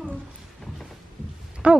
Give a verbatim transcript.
Oh.